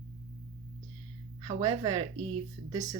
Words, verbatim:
However, if this